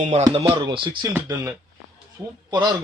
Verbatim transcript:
அந்த மாதிரி இருக்கும். சிக்ஸ் இன்ட்டு டென்னு சூப்பராக இருக்கும்.